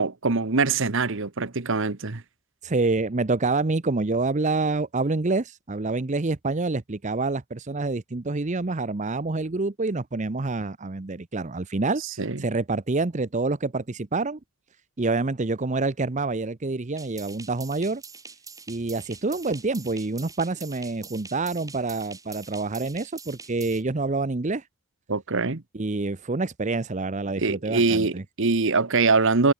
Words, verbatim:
como un mercenario prácticamente. Se, me tocaba a mí, como yo habla, hablo inglés, hablaba inglés y español, le explicaba a las personas de distintos idiomas, armábamos el grupo y nos poníamos a, a vender. Y claro, al final Sí. se repartía entre todos los que participaron y obviamente yo como era el que armaba y era el que dirigía, me llevaba un tajo mayor y así estuve un buen tiempo y unos panas se me juntaron para, para trabajar en eso porque ellos no hablaban inglés Ok. y fue una experiencia, la verdad, la Y, disfruté y, bastante. y, ok, hablando